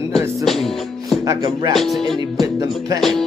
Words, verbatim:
nursery. I can rap to any rhythm pattern.